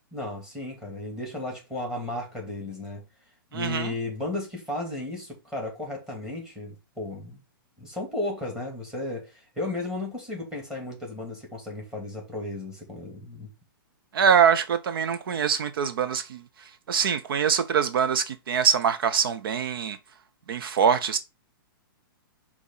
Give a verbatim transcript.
Não, sim, cara. E deixa lá, tipo, a, a marca deles, né? Uhum. E bandas que fazem isso, cara, corretamente, pô, são poucas, né? Você, eu mesmo não consigo pensar em muitas bandas que conseguem fazer essa proeza. Você con- É, eu acho que eu também não conheço muitas bandas que. Assim, conheço outras bandas que têm essa marcação bem, bem forte,